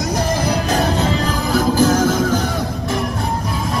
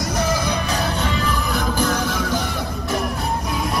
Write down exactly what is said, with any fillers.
(no speech)